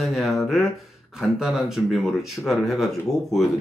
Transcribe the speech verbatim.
하느냐를 간단한 준비물을 추가를 해가지고 보여드릴게요.